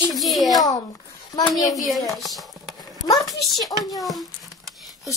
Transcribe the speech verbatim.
idzie. Mam nie wiem. Martwisz się o nią.